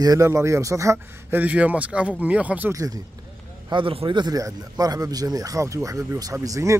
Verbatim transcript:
هلال ريال وسطحة. هذه فيها ماسك افو ب مئة وخمسة وثلاثين. هذا الخريدات اللي عندنا. مرحبا بالجميع خاوتي وحبايبي واصحابي الزينين.